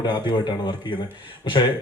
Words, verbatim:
ആദ്യമായിട്ടാണ് വർക്ക് ചെയ്യുന്നത്. പക്ഷേ